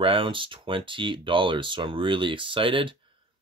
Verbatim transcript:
around twenty dollars. So I'm really excited.